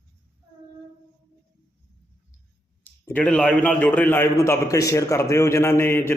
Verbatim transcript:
ਜਿਹੜੇ ਲਾਈਵ ਨਾਲ ਜੁੜ ਰਹੇ, ਲਾਈਵ ਨੂੰ ਦੱਬ ਕੇ ਸ਼ੇਅਰ ਕਰ ਦਿਓ ਜਿਨ੍ਹਾਂ ਨੇ